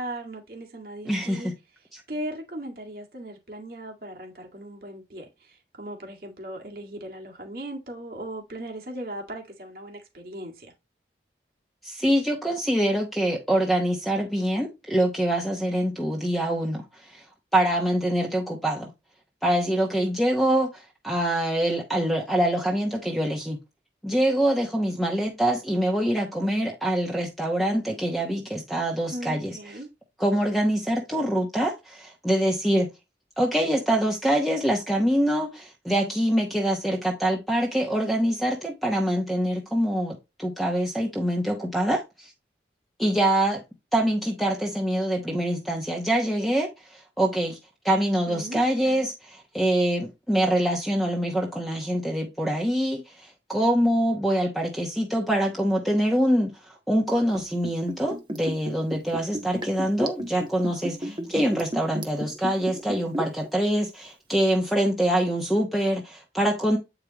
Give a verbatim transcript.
no tienes a nadie aquí, ¿qué recomendarías tener planeado para arrancar con un buen pie? Como por ejemplo elegir el alojamiento o planear esa llegada para que sea una buena experiencia. Sí, yo considero que organizar bien lo que vas a hacer en tu día uno para mantenerte ocupado, para decir, ok, llego al, al- al alojamiento que yo elegí. Llego, dejo mis maletas y me voy a ir a comer al restaurante que ya vi que está a dos Muy calles. bien. Como organizar tu ruta de decir, ok, está a dos calles, las camino, de aquí me queda cerca tal parque, organizarte para mantener como tu cabeza y tu mente ocupada y ya también quitarte ese miedo de primera instancia. Ya llegué, ok, camino dos Sí. calles, eh, me relaciono a lo mejor con la gente de por ahí, como voy al parquecito para como tener un, un conocimiento de dónde te vas a estar quedando. Ya conoces que hay un restaurante a dos calles, que hay un parque a tres, que enfrente hay un súper, para con